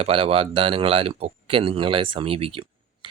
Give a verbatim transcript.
പല വാഗ്ദാനങ്ങളാലും ഒക്കെ നിങ്ങളെ സമീപിക്കും.